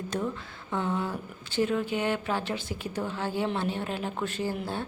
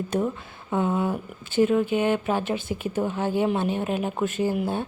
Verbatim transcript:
ಇದ್ದು ಚಿರುಗೆ ಪ್ರಾಜೆಕ್ಟ್ ಸಿಕ್ಕಿದ್ದು ಹಾಗೆ ಮನೆಯವರೆಲ್ಲ ಖುಷಿಯಿಂದ